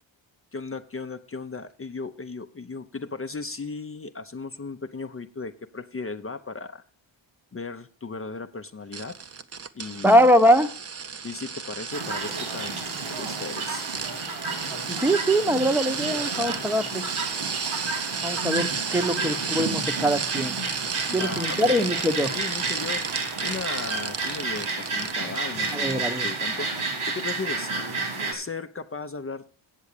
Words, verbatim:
¿Qué onda? ¿Qué onda? ¿Qué onda? Ey, yo, ey, yo, ey, yo. ¿Qué te parece si hacemos un pequeño jueguito de qué prefieres, va? Para ver tu verdadera personalidad. Va, Y va, va. sí, sí, ¿te parece? Para ver qué tan esta es. Sí, sí, me agrada la idea. Vamos a darle. Vamos a ver qué es lo que descubrimos de cada quien. ¿Quieres iniciar o inicio yo? Sí, inicio yo. Una así medio facilita, ¿va? A Una ver, a ver. interesante. ¿Qué te prefieres? ¿Ser capaz de hablar